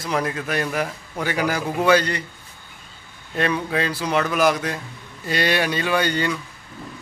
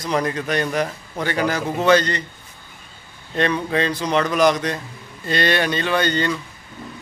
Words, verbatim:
सम्मानित किया जाता है। और कन्नै गुगू भाई जी, ये गए सू मड़ ब्लाक दे, ये अनिल भाई जी